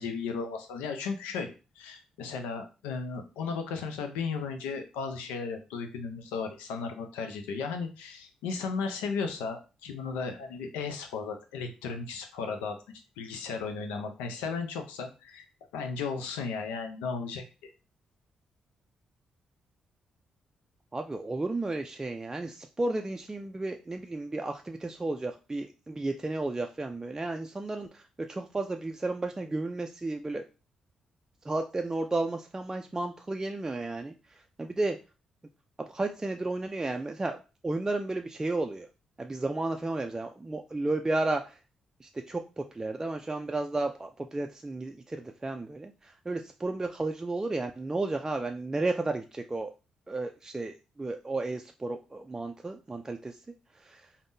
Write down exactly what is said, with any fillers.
bir yer olması lazım. Yani çünkü şöyle, mesela e, ona bakarsan mesela bin yıl önce bazı şeyler yaptı. O günümüzde var. İnsanlar bunu tercih ediyor. Yani insanlar seviyorsa ki bunu da hani bir e-spor, elektronik spor adı altında işte bilgisayar oyunu oynamak. Yani seven çoksa bence olsun ya. Yani ne olacak ki? Abi olur mu öyle şey yani spor dediğin şeyin bir ne bileyim bir aktivitesi olacak bir bir yeteneği olacak falan böyle yani insanların böyle çok fazla bilgisayarın başına gömülmesi böyle saatlerini orada alması falan bana hiç mantıklı gelmiyor yani. Ya bir de abi kaç senedir oynanıyor yani mesela oyunların böyle bir şeyi oluyor. Ya bir zamanı falan oluyor mesela Mo- LoL bir ara işte çok popülerdi ama şu an biraz daha po- popülaritesini yitirdi falan böyle. Öyle sporun bir kalıcılığı olur ya yani ne olacak abi yani nereye kadar gidecek o e, şey bu- o e-spor mantığı mantalitesi.